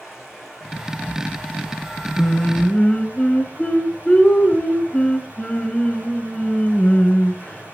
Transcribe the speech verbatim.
(no speech)